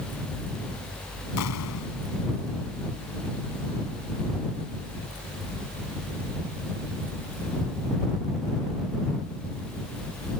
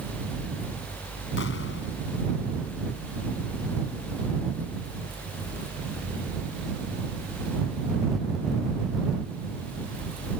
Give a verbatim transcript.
(no speech)